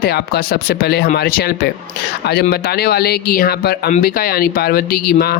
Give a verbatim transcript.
है आपका सबसे पहले हमारे चैनल पे। आज हम बताने वाले हैं कि यहाँ पर अंबिका यानी पार्वती की माँ